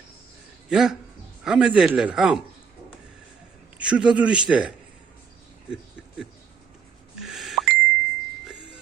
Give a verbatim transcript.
Ya ham ederler ham. Şurada dur işte.